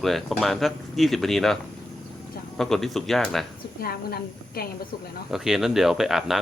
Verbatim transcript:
เลยประมาณสักยี่สิบนาทีเนาะปรากฏที่สุกยากนะสุกยากเมื่อนั้นแกงยังไม่สุกเลยเนาะโอเคนั้นเดี๋ยวไปอาบน้ำ